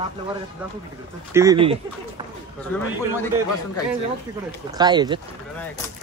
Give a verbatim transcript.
आपल्या वर्गात दाखव तिकडे टीव्ही स्विमिंग पूल मध्ये बसून खायचं काय याच्यात